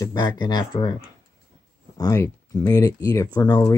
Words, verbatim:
it back in after I made it eat it for no reason.